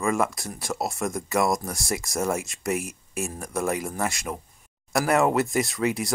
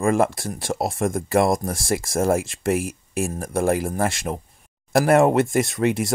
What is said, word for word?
reluctant to offer the Gardner six L H B in the Leyland National. And now with this redesign,